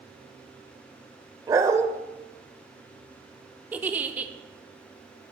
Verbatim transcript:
(no speech)